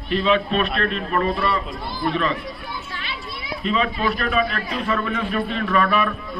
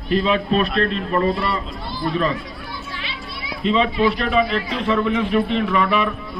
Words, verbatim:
He was posted in Vadodara, Gujarat. He was posted on active surveillance duty in radar